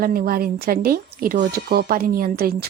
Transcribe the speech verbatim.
నివారించండి. ఈరోజు కోపాన్ని నియంత్రించుకోండి.